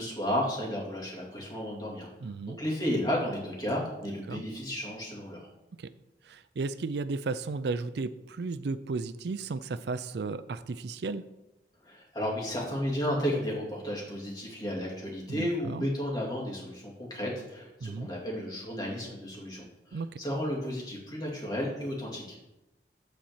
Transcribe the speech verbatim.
soir, ça aide à relâcher la pression avant de dormir. Mmh. Donc l'effet est là dans les deux cas, mais le D'accord. bénéfice change selon l'heure. OK. Et est-ce qu'il y a des façons d'ajouter plus de positifs sans que ça fasse, heu, artificiel? Alors oui, certains médias intègrent des reportages positifs liés à l'actualité ou D'accord. mettent en avant des solutions concrètes, ce qu'on Mmh. appelle le journalisme de solution. OK. Ça rend le positif plus naturel et authentique.